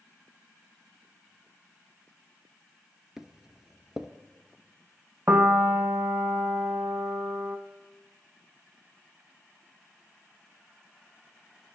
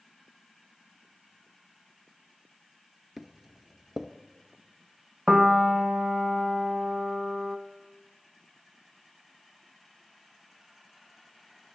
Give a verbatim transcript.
(no speech)